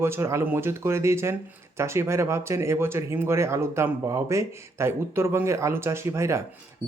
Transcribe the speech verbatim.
বছর আলু মজুত করে দিয়েছেন। চাষি ভাইরা ভাবছেন এবছর হিমঘরে আলুর দাম হবে, তাই উত্তরবঙ্গের আলু চাষি ভাইরা